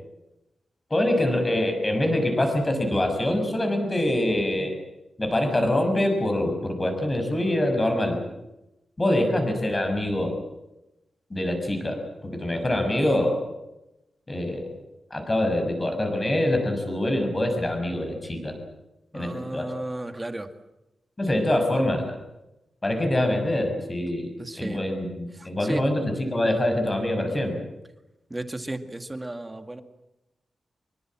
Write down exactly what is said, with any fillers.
Ponele que eh, en vez de que pase esta situación, solamente la pareja rompe por, por cuestiones de su vida, normal. Vos dejas de ser amigo de la chica, porque tu mejor amigo eh, acaba de, de cortar con ella, está en su duelo y no podés ser amigo de la chica en esta situación. Ah, claro. No sé, de todas formas, ¿para qué te va a meter si en, Sí, en- en cualquier sí. momento esta chica va a dejar de ser tu amiga para siempre? De hecho, sí, es una buena.